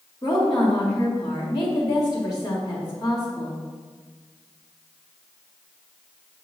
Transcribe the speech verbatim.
Rognon, on her part, made the best of herself that was possible.